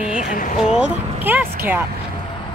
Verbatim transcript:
An old gas cap.